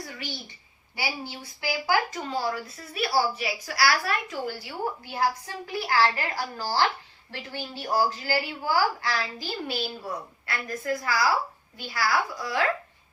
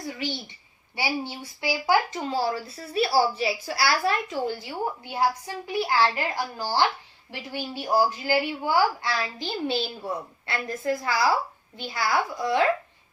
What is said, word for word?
read. Then newspaper tomorrow. This is the object. So as I told you, we have simply added a not between the auxiliary verb and the main verb. And this is how we have a